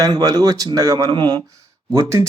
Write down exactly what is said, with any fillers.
దానికి బదులుగా చిన్నగా మనము గుర్తించి